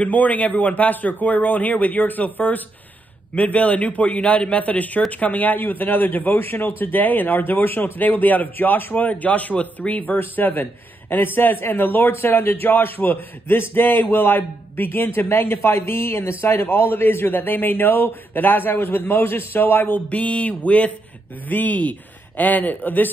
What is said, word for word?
Good morning, everyone. Pastor Corey Rowland here with Yorksville First Midvale and Newport United Methodist Church, coming at you with another devotional today. And our devotional today will be out of Joshua, Joshua three, verse seven. And it says, "And the Lord said unto Joshua, This day will I begin to magnify thee in the sight of all of Israel, that they may know that as I was with Moses, so I will be with thee." And this